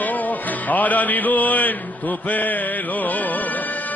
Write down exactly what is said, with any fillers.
Ahora nido en tu pelo.